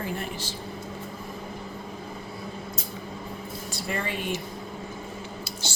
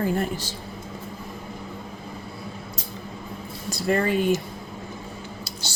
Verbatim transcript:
Very nice. It's very